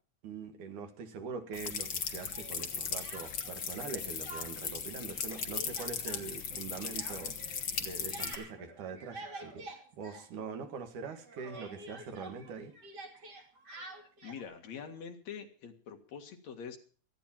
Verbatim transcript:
Mm, eh, no estoy seguro qué es lo que se hace con esos datos personales, en lo que van recopilando. Yo no, no sé cuál es el fundamento de, de esa empresa que está detrás. Así que vos no, no conocerás qué es lo que se hace realmente ahí. Mira, realmente el propósito de